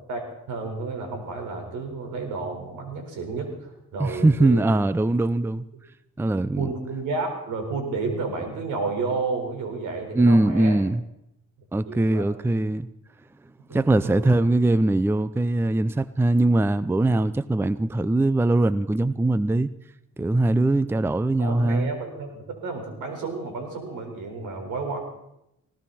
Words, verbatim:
Đắt hơn có nghĩa là không phải là cứ lấy đồ mặc nhất xịn nhất rồi à, đúng đúng đúng đó là full giáp rồi full điểm rồi bạn cứ nhồi vô ví dụ như vậy thì ừ, nó khỏe. Ừ. Ok mà. Ok, chắc là sẽ thêm cái game này vô cái uh, danh sách ha, nhưng mà bữa nào chắc là bạn cũng thử cái Valorant của giống của mình đi, kiểu hai đứa trao đổi với nhau ha. Mình thích đó, mình thích bắn súng mà bắn súng mà dạng mà quái quật.